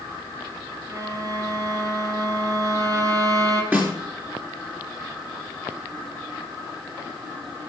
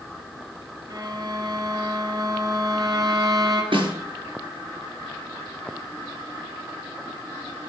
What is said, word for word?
(no speech)